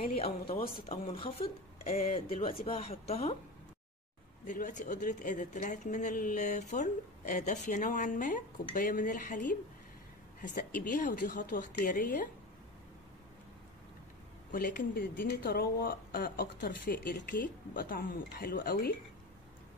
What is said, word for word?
عالي او متوسط او منخفض. آه دلوقتي بقى هحطها. دلوقتي قدرة قادر طلعت من الفرن آه دافية نوعا ما، كوباية من الحليب هسقي بيها، ودي خطوة اختيارية ولكن بتديني طراوة آه اكتر في الكيك، بيبقى طعمه حلو قوي.